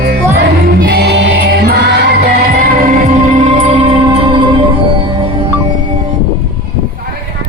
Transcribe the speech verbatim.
(no speech)